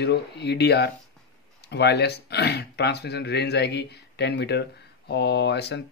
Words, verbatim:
zero E D R wireless transmission range आएगी ten metre और S N